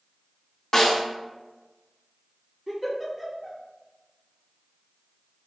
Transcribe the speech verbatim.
(no speech)